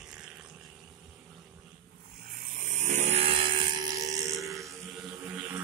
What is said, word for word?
(no speech)